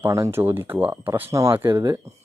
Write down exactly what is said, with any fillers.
പണം ചോദിക്കുക പ്രശ്നമാക്കരുത്.